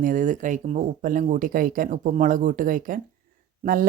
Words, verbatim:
ഇത് കഴിക്കുമ്പോൾ ഉപ്പെല്ലാം കൂട്ടി കഴിക്കാൻ ഉപ്പും മുളക് ഇട്ട് കഴിക്കാൻ നല്ല